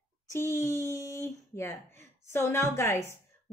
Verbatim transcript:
T. Yeah. So now guys,